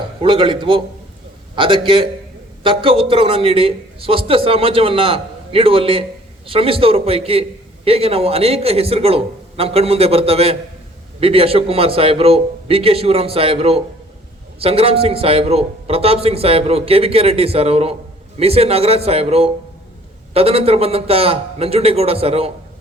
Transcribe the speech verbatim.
ಹುಳುಗಳಿದ್ವು. ಅದಕ್ಕೆ ತಕ್ಕ ಉತ್ತರವನ್ನು ನೀಡಿ ಸ್ವಸ್ಥ ಸಮಾಜವನ್ನು ನೀಡುವಲ್ಲಿ ಶ್ರಮಿಸಿದವರ ಪೈಕಿ ಹೇಗೆ ನಾವು ಅನೇಕ ಹೆಸರುಗಳು ನಮ್ಮ ಕಣ್ಮುಂದೆ ಬರ್ತವೆ. ಬಿ ಬಿ ಅಶೋಕ್ ಕುಮಾರ್ ಸಾಹೇಬರು, ಬಿ ಕೆ ಶಿವರಾಮ್ ಸಾಹೇಬರು, ಸಂಗ್ರಾಮ್ ಸಿಂಗ್ ಸಾಹೇಬರು, ಪ್ರತಾಪ್ ಸಿಂಗ್ ಸಾಹೇಬರು, K V K Reddy sir ಅವರು, ಮೀಸೆ ನಾಗರಾಜ್ ಸಾಹೇಬರು, ತದನಂತರ ಬಂದಂಥ ನಂಜುಂಡೇಗೌಡ ಸರ್,